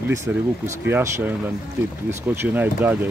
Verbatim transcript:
Glisar je vukao skijaša i onda tip iskočio najdalje.